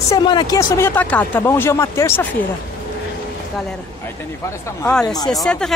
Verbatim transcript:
Semana aqui é somente atacado, tá bom? Hoje é uma terça-feira, galera. Aí tem vários tamanhos. Olha, sessenta reais.